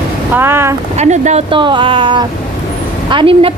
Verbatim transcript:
Ah, ano daw to? Ah, anim na